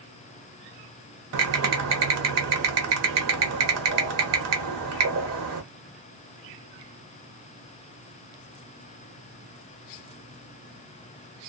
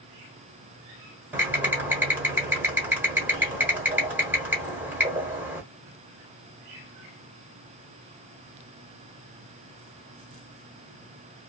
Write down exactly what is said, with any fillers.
(no speech)